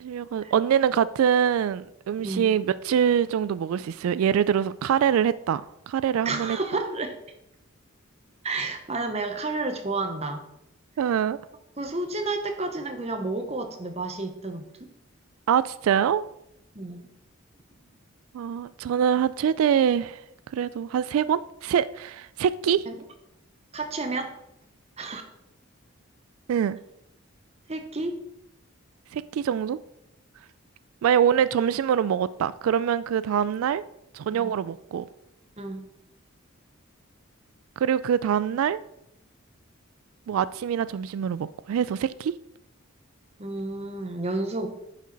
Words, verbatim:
하시려고- 언니는 같은 음식 음. 며칠 정도 먹을 수 있어요? 예를 들어서 카레를 했다. 카레를 한 번 했다. 만약 내가 카레를 좋아한다. 응. 그 소진할 때까지는 그냥 먹을 것 같은데 맛이 있든 없든. 아, 진짜요? 음. 아, 저는 한 최대 그래도 한 세 번? 세, 세 끼? 카츠면 응. 새끼? 세 끼 정도? 만약 오늘 점심으로 먹었다. 그러면 그 다음날 응. 저녁으로 먹고. 응. 그리고 그 다음날 뭐 아침이나 점심으로 먹고 해서 세 끼? 음, 연속.